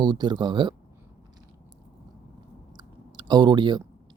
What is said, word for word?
ஊற்றிருக்காங்க. அவருடைய